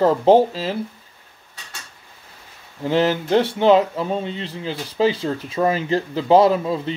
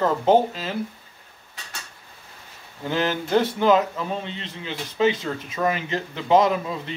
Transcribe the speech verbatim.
for a bolt in. And then this nut I'm only using as a spacer to try and get the bottom of the